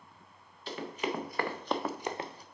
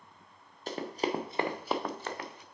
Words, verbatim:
(no speech)